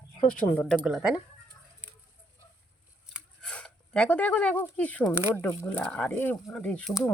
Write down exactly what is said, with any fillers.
খুব সুন্দর ডগগুলো, তাই না? দেখো দেখো দেখো কি সুন্দর ডগগুলো। আরে শুধু